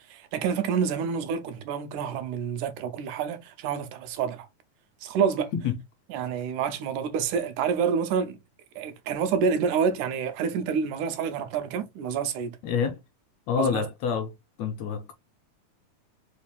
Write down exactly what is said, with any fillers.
لكن انا فاكر ان انا زمان وانا صغير كنت بقى ممكن اهرب من المذاكره وكل حاجه عشان اقعد افتح بس واقعد العب. بس خلاص بقى، يعني ما عادش الموضوع ده. بس انت عارف برضه مثلا كان وصل بيا الادمان اوقات، يعني عارف انت المزرعه السعيده جربتها قبل كده؟ المزرعه السعيده، ايه؟ اه، مزرعه لعبتها. كنت بك